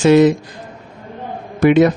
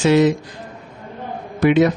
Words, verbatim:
से P D F